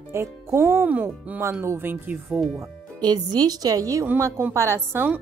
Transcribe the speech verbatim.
é como uma nuvem que voa. Existe aí uma comparação